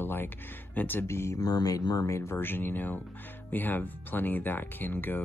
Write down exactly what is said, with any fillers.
like meant to be mermaid, mermaid version, you know. We have plenty that can go